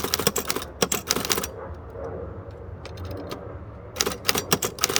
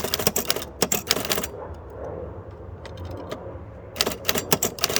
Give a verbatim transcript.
(no speech)